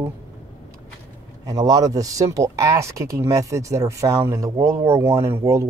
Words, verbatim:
and a lot of the simple ass-kicking methods that are found in the World War One and World